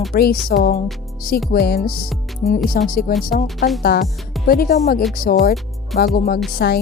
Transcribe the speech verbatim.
praise song sequence, yung isang sequence ng kanta, pwede kang mag-exhort bago mag-sign